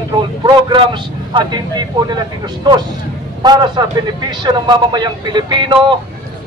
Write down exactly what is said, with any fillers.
control programs at hindi po nila tinustos para sa benepisyo ng mamamayang Pilipino